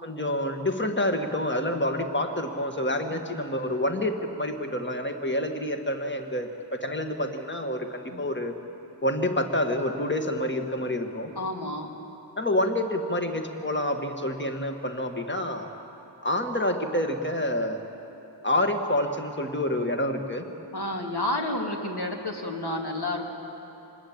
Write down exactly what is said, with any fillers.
கொஞ்சம் டிஃபரெண்ட்டா இருக்கட்டும். அதெல்லாம் நம்ம ஆல்ரெடி பார்த்திருக்கோம். ஸோ வேற எங்கேயாச்சும் நம்ம ஒரு ஒன் டே ட்ரிப் மாரி போயிட்டு வரலாம். ஏன்னா, இப்ப ஏலகிரி, ஏற்காடுனா எங்க இப்ப சென்னையிலருந்து பார்த்தீங்கன்னா, ஒரு கண்டிப்பா ஒரு ஒன் டே பத்தாது. ஒரு டூ டேஸ் அந்த மாரி இருக்க மாரி இருக்கும். ஆமா. நம்ம ஒன் டே ட்ரிப் மாரி எங்கேயாச்சும் போலாம் அப்படின்னு சொல்லிட்டு என்ன பண்ணோம் அப்படின்னா, ஆந்திரா கிட்ட இருக்க ஆரே ஃபால்ஸ்ன்னு சொல்லிட்டு ஒரு இடம் இருக்கு. ஆ யாரு உங்களுக்கு இந்த இடத்த சொன்னா? நல்லா இருக்கும்.